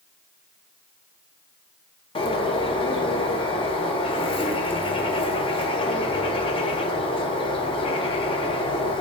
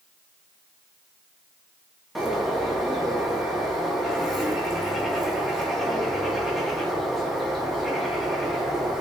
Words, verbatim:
(no speech)